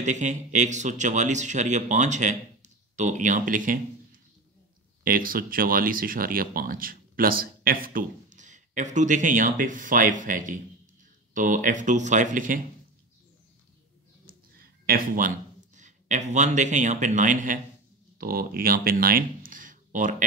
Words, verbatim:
देखें एक सौ चवालीस इशारिया पाँच है, तो यहाँ पे लिखें एक सौ चवालीस इशारिया पाँच plus F two. F two देखें यहाँ पे फाइव है जी, तो एफ टू फाइव लिखें। एफ वन एफ वन देखें यहाँ पे नाइन है, तो यहाँ पे नाइन, और